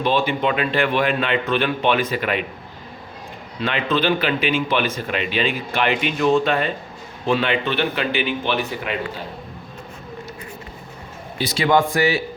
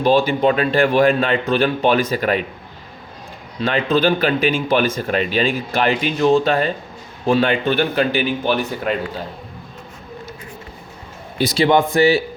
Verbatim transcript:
बहुत इंपॉर्टेंट है, वो है nitrogen polysaccharide, nitrogen containing polysaccharide, यानी कि काइटिन जो होता है वो नाइट्रोजन कंटेनिंग पॉलीसेकेराइड होता है। इसके बाद से